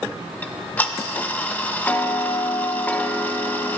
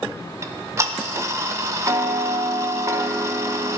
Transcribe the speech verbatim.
(no speech)